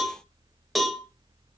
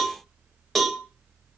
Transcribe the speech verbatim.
(no speech)